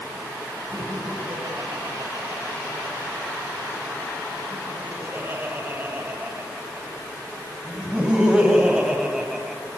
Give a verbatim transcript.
(no speech)